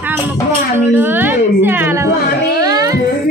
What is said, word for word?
Amak turun, salam.